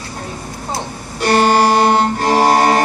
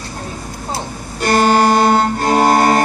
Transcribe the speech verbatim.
Hold.